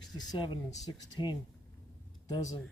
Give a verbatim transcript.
sixty-seven and sixteen doesn't